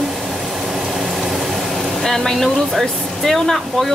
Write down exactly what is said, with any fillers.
And my noodles are still not boiled